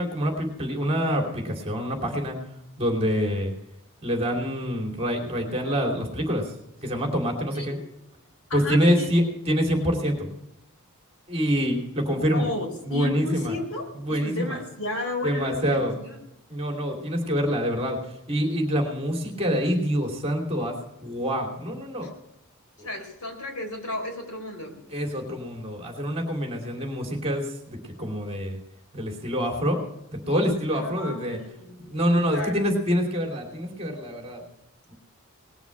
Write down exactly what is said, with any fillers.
como una, una aplicación, una página donde le dan, ratean la, las películas, que se llama Tomate, no sé qué. Pues Ajá, tiene, sí. tiene cien por ciento. Y lo confirmo. Oh, buenísima. Buenísima. Demasiado. Demasiado. No, no, tienes que verla, de verdad. Y, y la música de ahí, Dios santo, wow. No, no, no. O sea, el soundtrack es otro, es otro mundo. Es otro mundo. Hacer una combinación de músicas de que como de, del estilo afro, de todo el estilo afro, desde... No, no, no, es que tienes, tienes que verla, tienes que verla, ¿verdad?